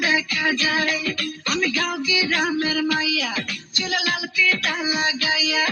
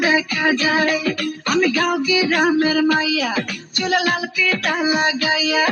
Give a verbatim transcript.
দেখা যায় আমি গাঁও গ্রামের মাইয়া চুলে লাল টিটা লাগাইয়া